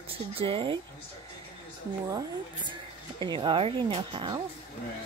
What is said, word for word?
today. What? And you already know how?